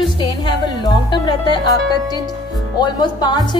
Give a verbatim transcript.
Stand है वो long term रहता है। आपका टिंट ऑलमोस्ट पाँच